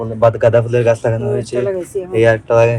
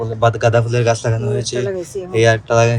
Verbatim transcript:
গাঁদা ফুলের গাছ লাগানো হয়েছে, এই একটা